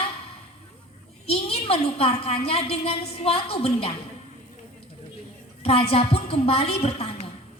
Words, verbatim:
ingin menukarkannya dengan suatu benda. Raja pun kembali bertanya,